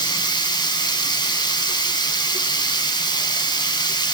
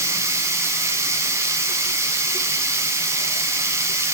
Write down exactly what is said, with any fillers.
(no speech)